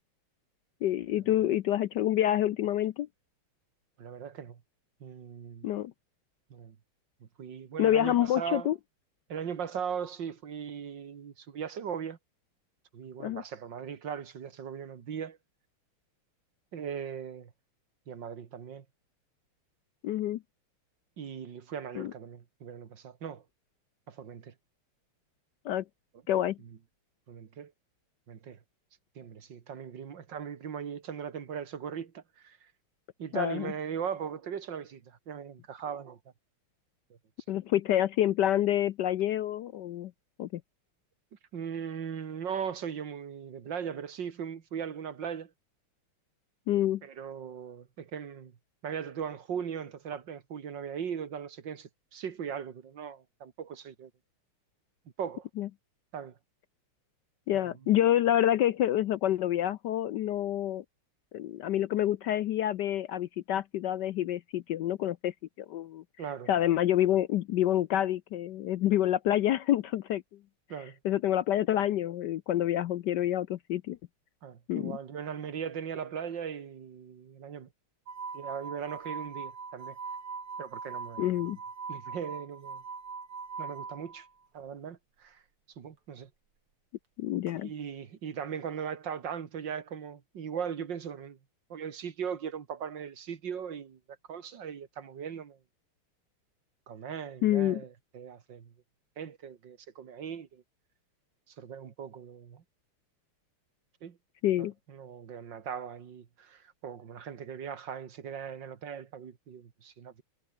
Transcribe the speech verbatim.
¿Y, y tú, y tú has hecho algún viaje últimamente? Pues la verdad es que no. Mm, No. no. Fui, bueno, ¿No el año viajas mucho pasado, tú? el año pasado sí fui, subí a Segovia, subí, bueno, Ajá. pasé por Madrid, claro, y subí a Segovia unos días, eh, y a Madrid también, Ujú. y fui a Mm. Mallorca también, el verano pasado, no, a Formentera, Ah, qué guay. Mm, Formentera, Formentera, septiembre, sí, está mi primo, está mi primo allí echando la temporada del socorrista y tal, y Ajá. me digo, ah, pues te voy a echar una visita, ya me encajaban y tal. Pero sí. Entonces, ¿fuiste así en plan de playeo o, o qué? Mm, no soy yo muy de playa, pero sí fui, fui a alguna playa, Mm, pero es que mm, me había tatuado en junio, entonces la- en julio no había ido, tal, no sé qué, sí sí fui a algo, pero no, tampoco soy yo, de- un poco, ya. ¿sabes? Ya. No, Yo la verdad que, es que eso, cuando viajo, no, a mí lo que me gusta es ir a ver, a visitar ciudades y ver sitios, no conocer sitios. Mm, O sea, claro, además yo vivo, en- vivo en Cádiz, que es- vivo en la playa, entonces claro. eso tengo la playa todo el año. Y cuando viajo quiero ir a otros sitios. Ah, Mm, igual, yo en Almería tenía la playa y el año, y hay veranos que he ido un día también, pero porque no me, mm, no me, no me gusta mucho, la verdad, menos, supongo, no sé. ya. Y, y también cuando ha estado tanto ya es como, igual yo pienso lo mismo. Voy al sitio, quiero empaparme del sitio y las cosas y estar moviéndome, comer y Mm, ver qué hace gente, que se come ahí, que absorber un poco, lo- sí, sí. claro, no quedarme atado ahí, o como la gente que viaja y se queda en el hotel para vivir, pues, si no,